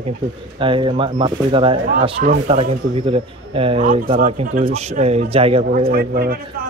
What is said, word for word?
কিন্তু মাত্র তারা আসলেন তারা কিন্তু ভিতরে তারা কিন্তু জায়গা করে